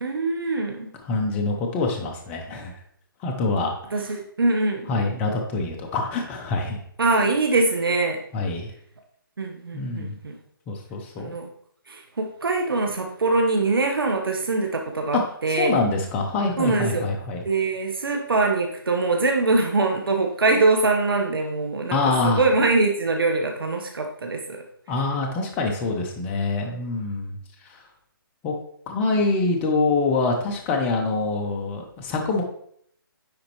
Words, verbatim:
うーん。感じのことをしますね。あとは、私うんうん。はい、ラタトゥイユとか、はい。ああ、いいですね。はい。うんうんうんうん。ん。そうそうそう。あの、北海道の札幌ににねんはん私住んでたことがあっあ、そうなんて、ですか。はいはいはいそうなんですよ。はいはい。で、スーパーに行くともう全部ほんと北海道産なんで、もうなんかすごいあ毎日の料理が楽しかったです。あ、ああ、確かにそうですね。うん。北海道は確かにあの、作物